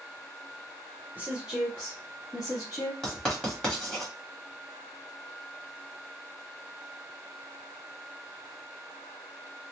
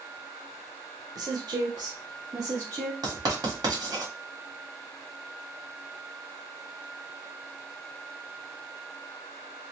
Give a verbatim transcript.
Missus Jukes, Missus Jukes.